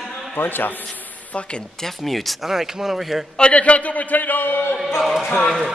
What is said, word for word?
Bunch of fucking deaf mutes. All right, come on over here. I got cocktail potato.